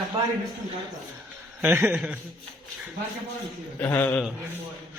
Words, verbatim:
बारी दिसतो काढतो.